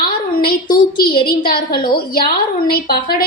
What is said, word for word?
யார் உன்னை தூக்கி எறிந்தார்களோ, யார் உன்னை பகடை